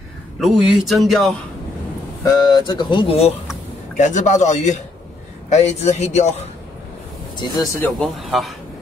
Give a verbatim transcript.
鲈鱼、真鲷，呃，这个红骨，两只八爪鱼，还有一只黑鲷，几只十九公，好。